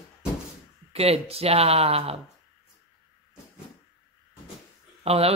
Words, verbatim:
Good job. Oh, that was